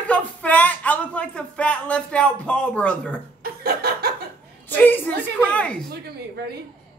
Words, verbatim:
like a fat, I look like the fat left out Paul brother. Jesus look Christ. Me. Look at me, ready?